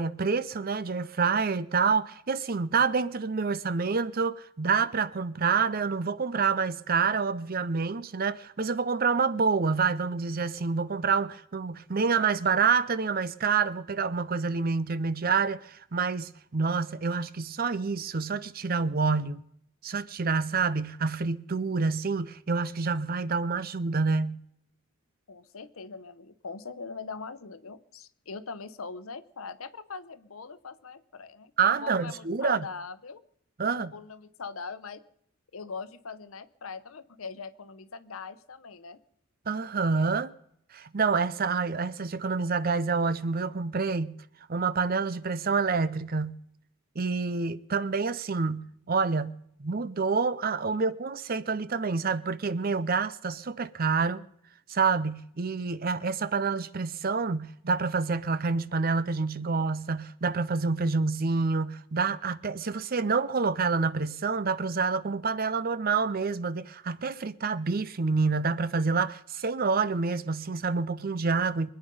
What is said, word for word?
preço, né, de air fryer e tal. E assim, tá dentro do meu orçamento, dá pra comprar, né? Eu não vou comprar a mais cara, obviamente, né? Mas eu vou comprar uma boa, vai, vamos dizer assim. Vou comprar um, um- nem a mais barata, nem a mais cara. Vou pegar alguma coisa ali meio intermediária. Mas, nossa, eu acho que só isso, só de tirar o óleo, só de tirar, sabe, a fritura, assim, eu acho que já vai dar uma ajuda, né? Com certeza, minha amiga. Com certeza vai dar uma ajuda, viu? Eu também só uso air fryer. Até para fazer bolo eu faço na air fryer, né? O Ah, bolo não, não é muito jura? saudável. O Ah, bolo não é muito saudável, mas eu gosto de fazer na air fryer também, porque aí já economiza gás também, né? aham. Não, essa, ai, essa de economizar gás é ótimo. Eu comprei uma panela de pressão elétrica. E também assim, olha, mudou a- o meu conceito ali também, sabe? Porque, meu, gasta super caro, sabe? E é- essa panela de pressão dá pra fazer aquela carne de panela que a gente gosta, dá pra fazer um feijãozinho, dá até, se você não colocar ela na pressão, dá pra usar ela como panela normal mesmo, de- até fritar bife, menina, dá pra fazer lá sem óleo mesmo, assim, sabe? Um pouquinho de água